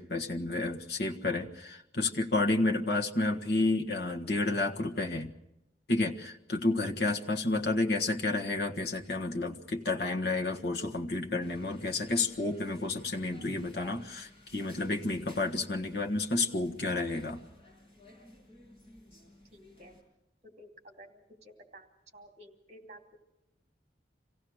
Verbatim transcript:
पैसे सेव करें, तो उसके अकॉर्डिंग मेरे पास में अभी अ, डेढ़ लाख रुपए है। ठीक है, तो तू घर के आसपास में बता दे कैसा क्या रहेगा, कैसा क्या मतलब कितना टाइम लगेगा कोर्स को कंप्लीट करने में, और कैसा क्या स्कोप है। मेरे को सबसे मेन तो ये बताना कि मतलब एक मेकअप आर्टिस्ट बनने के बाद में उसका स्कोप क्या रहेगा। ठीक है, तो देख, अगर मैं तुझे बताना चाहूँ, एक डेढ़ लाख